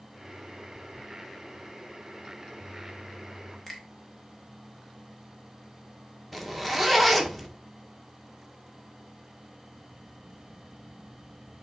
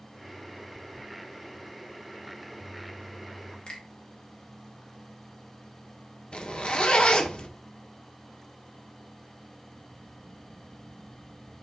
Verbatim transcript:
(no speech)